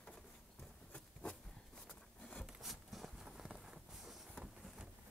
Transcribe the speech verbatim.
(no speech)